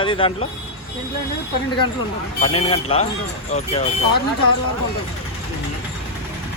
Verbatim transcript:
అది దాంట్లో దీంట్లో పన్నెండు గంటలు ఉంటుంది. పన్నెండు గంటల ఓకే ఓకే ఆరు నుంచి ఆరు వరకు ఉంటుంది.